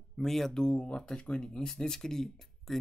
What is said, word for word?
meia do Atlético Goianiense, nesse que ele,